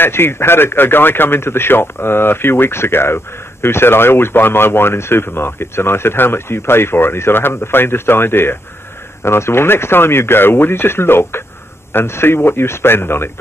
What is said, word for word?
actually had a, a guy come into the shop uh, a few weeks ago who said, I always buy my wine in supermarkets, and I said, how much do you pay for it? And he said, I haven't the faintest idea. And I said, well, next time you go, will you just look and see what you spend on it?